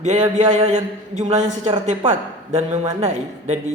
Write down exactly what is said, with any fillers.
Biaya-biaya yang jumlahnya secara tepat dan memadai dan di